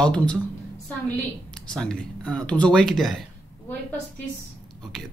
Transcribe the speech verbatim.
गाव तुमचं? सांगली. सांगली. तुमचं वय किती आहे? वय पस्तीस. ओके.